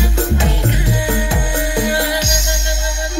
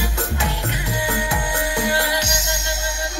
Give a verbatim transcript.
(no speech)